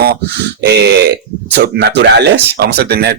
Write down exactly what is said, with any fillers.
eh, naturales, vamos a tener